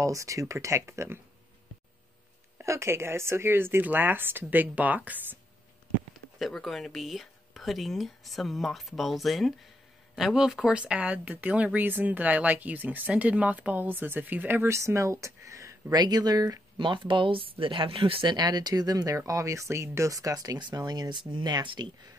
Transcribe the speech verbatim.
walls to protect them. Okay guys, so here's the last big box that we're going to be putting some mothballs in. And I will of course add that the only reason that I like using scented mothballs is if you've ever smelt regular mothballs that have no scent added to them, they're obviously disgusting smelling and it's nasty.